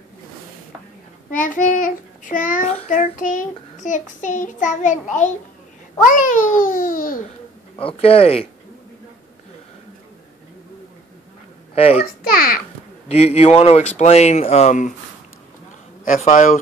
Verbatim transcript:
eleven, twelve, thirteen, sixteen, seventeen, eighteen. Willie! Okay. Hey. What's that? Do you, you want to explain um, F I O